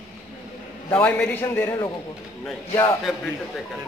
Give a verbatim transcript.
दवाई मेडिसिन दे रहे हैं लोगों को नहीं या